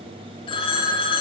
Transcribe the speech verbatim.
(no speech)